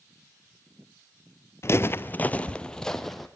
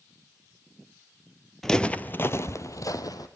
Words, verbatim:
(no speech)